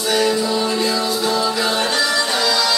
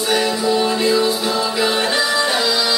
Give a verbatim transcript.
demonios no ganan.